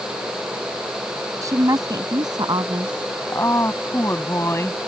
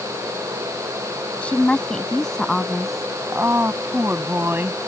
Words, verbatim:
She must be a pizza oven. Oh, poor boy.